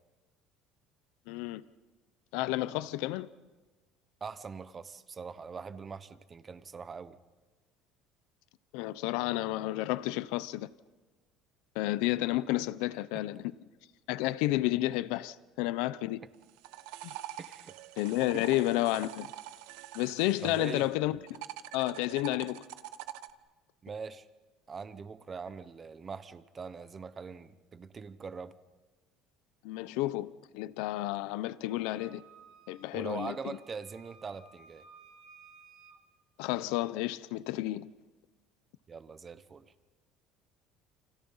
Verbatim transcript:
امم احلى من الخاص كمان. احسن من الخاص بصراحه، انا بحب المحشي البتنجان بصراحه قوي. انا بصراحه انا ما جربتش الخاص ده، فديت انا ممكن اصدقها فعلا. أك- اكيد البتنجان هيبقى احسن، انا معاك في دي، لان هي غريبه نوعا ما. بس ايش طب يعني انت لو ايه؟ كده ممكن اه تعزمنا عليه بكره. ماشي. عندي بكره يا عم المحشي وبتاع، نعزمك عليه تيجي تيجي تجربه. اما نشوفه اللي انت عمال تقول لي عليه ده، هيبقى حلو ولو ولا ايه عجبك الدنيا؟ تعزمني انت على بتنجان. خلصان، قشطة، متفقين. يلا زي الفل.